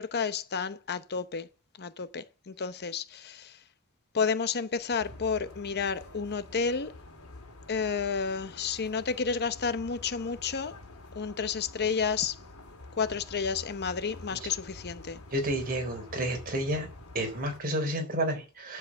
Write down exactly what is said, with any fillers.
están a tope, a tope. Entonces, podemos empezar por mirar un hotel. Eh, si no te quieres gastar mucho, mucho, un tres estrellas, cuatro estrellas en Madrid, más que suficiente. Yo te diría que un tres estrellas es más que suficiente para mí.